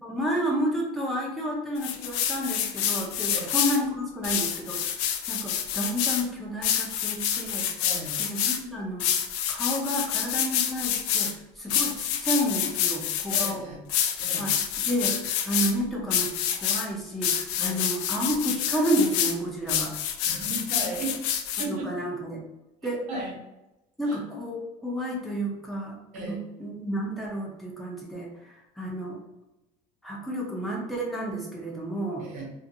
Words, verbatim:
前はもうちょっと愛嬌あったような気がしたんですけど、そんなに苦しくないんですけど、なんかだんだん巨大化していって、でなんかあの顔が体に対してすごいちっちゃいんですよ、小顔。あで、あの目とかも怖いし、あの青く光るんですね、こちらが。あのかなんかで。で、なんかこう怖いというか、なんだろうっていう感じで、あの迫力満点なんですけれども、